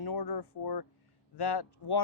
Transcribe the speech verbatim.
in order for that water